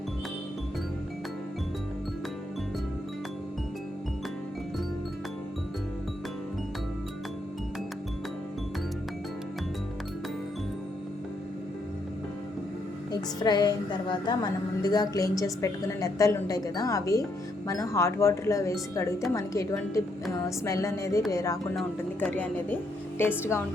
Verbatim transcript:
Eggs fry అయిన తర్వాత మనం ముందుగా క్లీన్ చేసి పెట్టుకున్న నెత్తళ్ళు ఉంటాయి కదా, అవి మనం హాట్ వాటర్లో వేసి కడిగితే మనకి ఎటువంటి స్మెల్ అనేది రాకుండా ఉంటుంది, కర్రీ అనేది టేస్ట్గా ఉంటుంది.